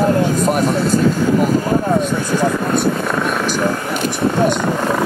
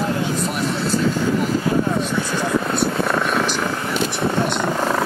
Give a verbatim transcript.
five hundred feet long.